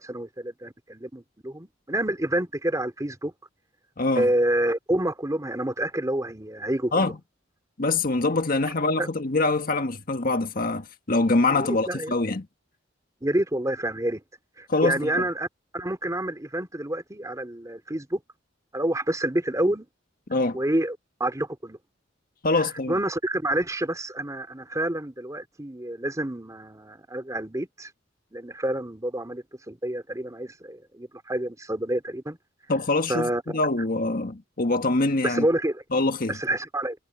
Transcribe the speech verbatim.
السنوي الثالث ده هنكلمهم كلهم، ونعمل ايفنت كده على الفيسبوك. اه آه، هم كلهم انا متاكد لو هي هيجوا كلهم. اه بس ونظبط، لان احنا بقى لنا فتره كبيره قوي فعلا ما شفناش بعض، فلو اتجمعنا يا تبقى ريت، لا لطيفه قوي يعني. يا ريت والله فعلا، يا ريت. خلاص يعني انا تمام. انا أنا ممكن اعمل ايفنت دلوقتي على الفيسبوك، اروح بس البيت الاول اه وايه، ابعت لكم كلهم. خلاص المهم تمام. يا صديقي، معلش بس انا انا فعلا دلوقتي لازم آه، ارجع البيت، لان فعلا برضه عمال يتصل بيا تقريبا، عايز يجيب له حاجه من الصيدليه تقريبا. طب خلاص ف شوف كده و... وبطمني بس يعني ان بقول لك ايه، شاء الله بس خير. الحساب عليا.